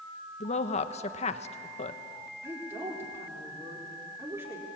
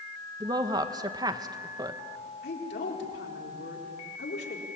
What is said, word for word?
The Mohawks surpassed the foot. They don't, upon my word. I wish they'd